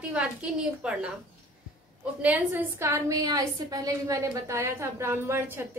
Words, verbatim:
जातिवाद की नींव पड़ना। उपनयन संस्कार में या इससे पहले भी मैंने बताया था, ब्राह्मण, क्षत्रिय